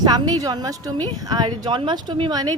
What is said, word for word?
সামনেই জন্মাষ্টমী, আর জন্মাষ্টমী মানে